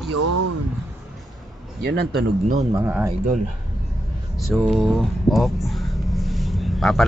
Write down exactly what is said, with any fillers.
Yun. Yun ang tunog nun mga idol. So, off. Papal